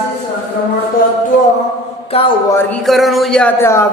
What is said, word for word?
संक्रमण तत्व का वर्गीकरण हो जाता है।